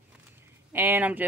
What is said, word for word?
And I'm just